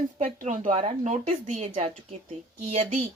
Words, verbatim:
इंस्पेक्टरों द्वारा नोटिस दिए जा चुके थे कि यदि